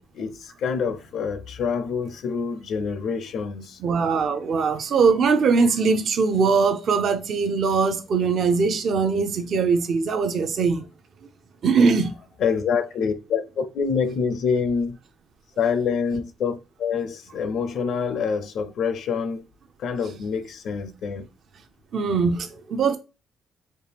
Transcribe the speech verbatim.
It's kind of uh, travel through generations. Wow, wow. So grandparents lived through war, poverty, loss, colonization, insecurity. Is that what you're saying? Exactly. Their coping mechanism, silence, toughness, emotional uh, suppression kind of makes sense then. Hmm. But